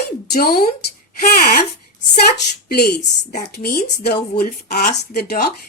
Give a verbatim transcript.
don't have such place. That means the wolf asked the dog,